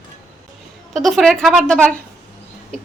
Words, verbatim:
তো দুপুরের খাবার দাবার